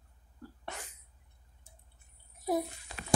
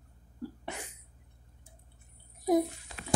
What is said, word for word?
(no speech)